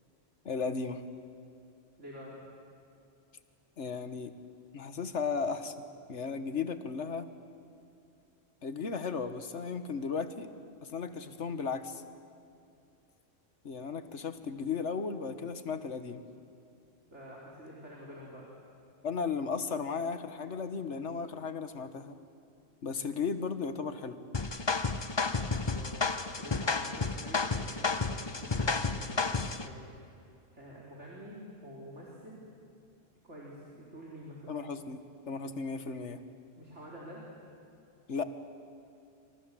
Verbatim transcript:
القديمة. ليه بقى؟ يعني حاسسها أحسن، يعني الجديدة كلها. الجديدة حلوة بس أنا يمكن دلوقتي، أصلا أنا اكتشفتهم بالعكس. يعني أنا اكتشفت الجديد الأول بعد كده سمعت القديم. فحسيت الفرق ما بينهم بقى. أنا اللي مأثر معايا آخر حاجة القديم لأن هو آخر حاجة أنا سمعتها، بس الجديد برضه يعتبر حلو. بص، الجديد بالنسبة لي حاجتين. آه مغني وممثل كويس، تقول مين مثلا؟ تامر حسني، تامر حسني مية في المية. مش حمادة هلال؟ لا.